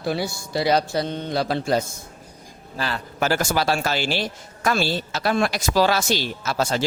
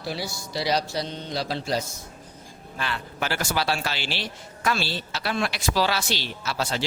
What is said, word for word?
Tunis dari absen delapan belas. Nah, pada kesempatan kali ini kami akan mengeksplorasi apa saja